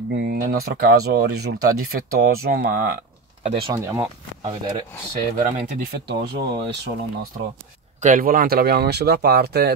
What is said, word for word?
nel nostro caso risulta difettoso, ma adesso andiamo a vedere se è veramente difettoso o è solo il nostro. Ok, il volante l'abbiamo messo da parte.